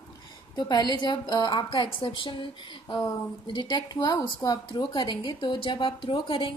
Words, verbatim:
तो पहले जब आपका एक्सेप्शन डिटेक्ट हुआ उसको आप थ्रो करेंगे, तो जब आप थ्रो करेंगे